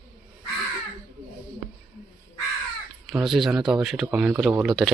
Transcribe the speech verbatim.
তোমরা যদি জানো তো অবশ্যই একটু কমেন্ট করে বলো তো।